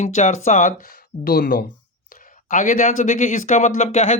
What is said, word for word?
तीन चार सात दो नौ। आगे ध्यान से देखिए, इसका मतलब क्या है,